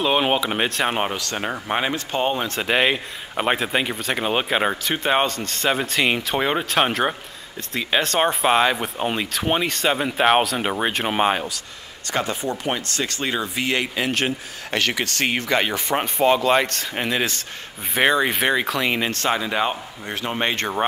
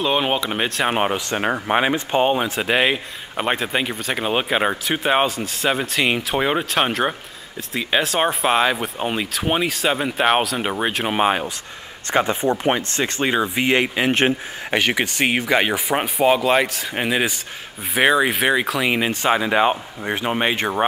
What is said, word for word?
Hello and welcome to Midtown Auto Center. My name is Paul, and today I'd like to thank you for taking a look at our two thousand seventeen Toyota Tundra. It's the S R five with only twenty-seven thousand original miles. It's got the four point six liter V eight engine. As you can see, you've got your front fog lights, and it is very, very clean inside and out. There's no major rust.